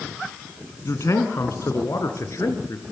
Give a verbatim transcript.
Zutang pumps for the water to shrink before